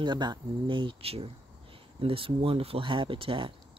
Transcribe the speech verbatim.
about nature and this wonderful habitat